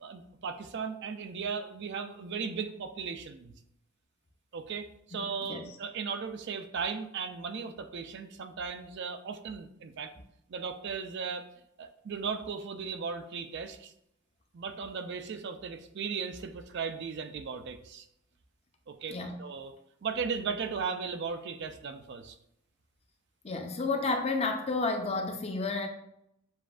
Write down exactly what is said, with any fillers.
uh, Pakistan and India, we have very big populations. Okay, so Yes. uh, in order to save time and money of the patient, sometimes, uh, often, in fact, the doctors uh, uh, do not go for the laboratory tests, but on the basis of their experience, they prescribe these antibiotics. Okay, Yeah. so but it is better to have a laboratory test done first. Yeah. So what happened after I got the fever?